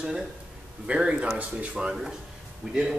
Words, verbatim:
in it. Very nice fish finders. We did it